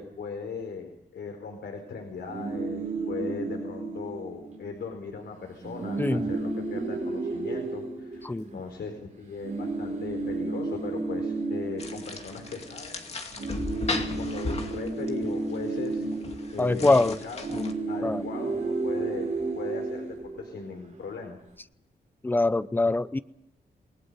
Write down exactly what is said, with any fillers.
puede eh, romper extremidades, puede de pronto eh, dormir a una persona, sí. hacerlo que pierda el conocimiento. Sí. Entonces sí, es bastante peligroso, pero pues eh, con personas que saben, con los referees o jueces eh, adecuados, adecuado, uno puede, puede hacer deporte sin ningún problema. Claro, claro. Y